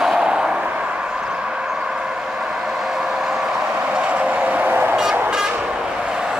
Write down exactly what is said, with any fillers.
(no speech)